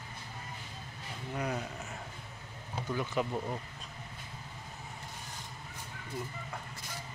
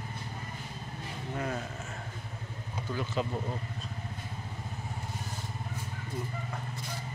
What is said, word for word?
nga tulo ka buok.